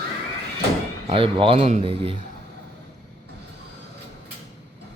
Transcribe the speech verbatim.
아예 막아놨네 이게.